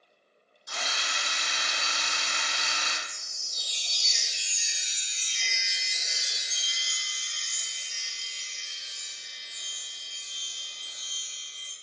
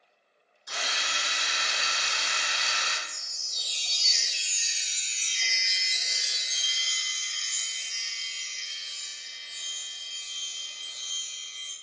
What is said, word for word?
(no speech)